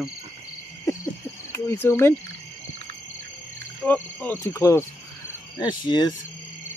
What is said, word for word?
Can we zoom in? Oh, a little too close. There she is.